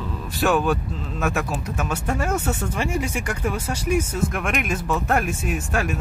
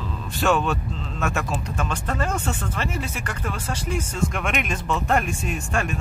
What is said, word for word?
Все, вот на таком-то там остановился, созвонились, и как-то вы сошлись, сговорились, болтались и стали